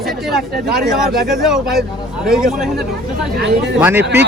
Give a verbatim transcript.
মানে পিক